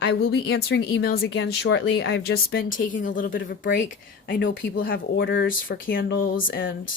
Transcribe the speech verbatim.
I will be answering emails again shortly. I've just been taking a little bit of a break. I know people have orders for candles and